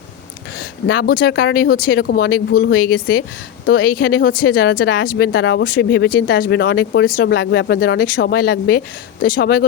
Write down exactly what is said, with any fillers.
না বোঝার কারণেই হচ্ছে এরকম অনেক ভুল হয়ে গেছে। তো এইখানে হচ্ছে যারা যারা আসবেন তারা অবশ্যই ভেবেচিন্তে আসবেন, অনেক পরিশ্রম লাগবে, আপনাদের অনেক সময় লাগবে। তো সময়গুলো